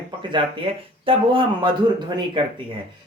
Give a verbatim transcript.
पक जाती है तब वह मधुर ध्वनि करती है।